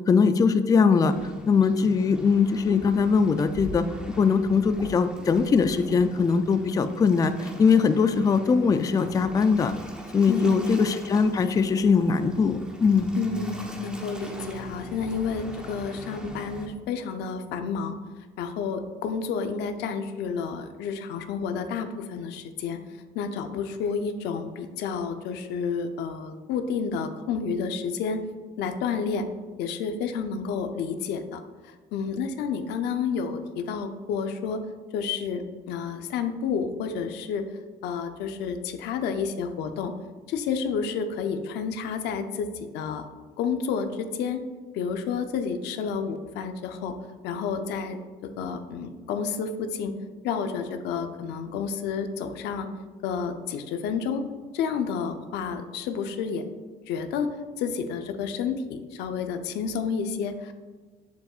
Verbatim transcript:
可能也就是这样了。那么至于，嗯，就是你刚才问我的这个，如果能腾出比较整体的时间，可能都比较困难，因为很多时候周末也是要加班的，所以就这个时间安排确实是有难度。嗯。嗯，能够理解哈。现在因为这个上班非常的繁忙，然后工作应该占据了日常生活的大部分的时间，那找不出一种比较就是呃固定的空余的时间来锻炼，也是非常能够理解的。嗯，那像你刚刚有提到过说，就是呃散步或者是呃就是其他的一些活动，这些是不是可以穿插在自己的工作之间？比如说自己吃了午饭之后，然后在这个嗯公司附近绕着这个可能公司走上个几十分钟，这样的话是不是也觉得自己的这个身体稍微的轻松一些，